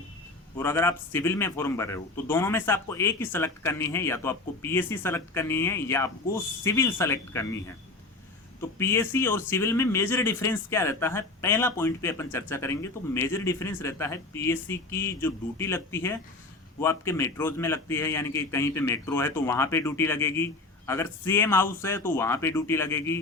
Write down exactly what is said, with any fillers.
और अगर आप सिविल में फॉर्म भर रहे हो तो दोनों में से आपको एक ही सेलेक्ट करनी है, या तो आपको पीएससी सेलेक्ट करनी है या आपको सिविल सेलेक्ट करनी है। तो पीएससी और सिविल में मेजर डिफरेंस क्या रहता है, पहला पॉइंट पे अपन चर्चा करेंगे। तो मेजर डिफरेंस रहता है पीएससी की जो ड्यूटी लगती है वो आपके मेट्रोज में लगती है, यानी कि कहीं पे मेट्रो है तो वहाँ पे ड्यूटी लगेगी, अगर सीएम हाउस है तो वहाँ पे ड्यूटी लगेगी,